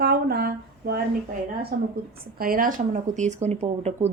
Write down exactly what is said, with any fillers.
కావున వారిని కైలాసముకు కైలాసమునకు తీసుకొని పోవుటకు